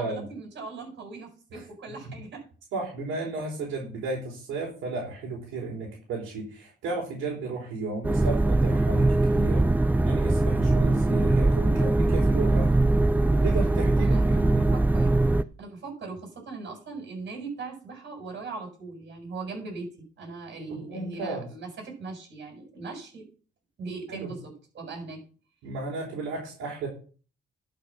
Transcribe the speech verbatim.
ان شاء الله نقويها في الصيف وكل حاجة. صح، بما انه هسه جد بداية الصيف فلا حلو كثير انك تبلشي. بتعرفي جربي روحي يوم بس لا تقدري عليك كثير، يعني اسمعي شو بصير هيك بتجاوبي كيف الوضع تقدر تحكي معي. بفكر انا بفكر وخاصة ان اصلا النادي بتاع السباحة ورايا على طول، يعني هو جنب بيتي انا ال... هي ممتاز. مسافة مشي، يعني المشي دقيقتين حلو، بالظبط وابقى هناك. معناته بالعكس احلى